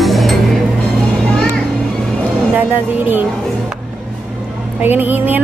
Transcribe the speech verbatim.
Nana's eating. Are you gonna eat, Nana?